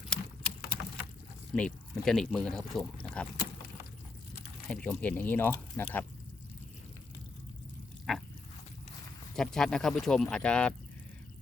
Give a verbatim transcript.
หนีบมันจะหนีบมือนะครับผู้ชมนะครับให้ผู้ชมเห็นอย่างนี้เนาะนะครับอ่ะชัดๆนะครับผู้ชมอาจจะ